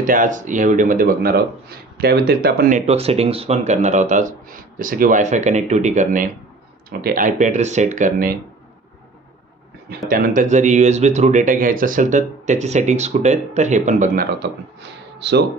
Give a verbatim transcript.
ते आज या व्हिडिओमध्ये बघणार आहोत। त्या व्यतिरिक्त आपण नेटवर्क सेटिंग्स पण करणार आहोत आज, जसं की वायफाय कनेक्टिव्हिटी करणे, okay, I P address set करणे, त्यानंतर जर यू एस बी थ्रू डेटा घ्यायचा असेल तर त्याची सेटिंग्स कुठे आहेत तर हे पण बघणार आहोत आपण। सो